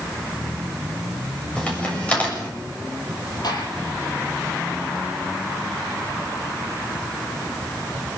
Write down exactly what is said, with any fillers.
(no speech)